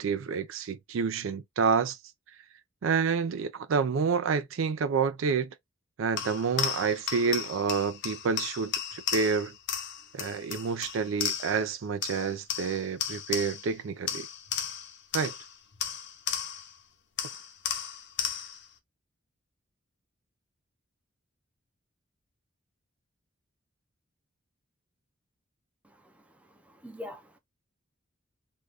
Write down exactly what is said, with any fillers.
effective execution tasks. And you know, the more I think about it, uh, the more I feel uh, people should prepare uh, emotionally as much as they prepare technically. Right. Yeah.